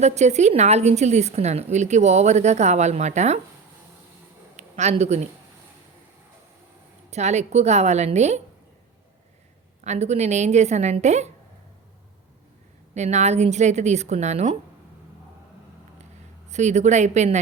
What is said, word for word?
వచ్చేసి నాలుగు ఇంచులు తీసుకున్నాను, వీళ్ళకి ఓవర్గా కావాలన్నమాట, అందుకుని చాలా ఎక్కువ కావాలండి. అందుకు నేను ఏం చేశానంటే నేను నాలుగు ఇంచులు అయితే తీసుకున్నాను. సో ఇది కూడా అయిపోయిందండి.